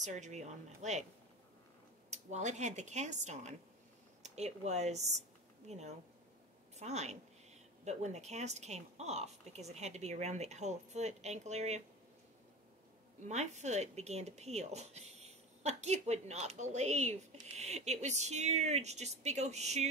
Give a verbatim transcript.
surgery on my leg. While it had the cast on, it was, you know, fine. But when the cast came off, because it had to be around the whole foot, ankle area, my foot began to peel. Like you would not believe. It was huge, just big old huge.